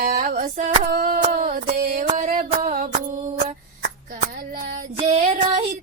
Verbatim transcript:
आवस हो देवर बबुआ काला जे रही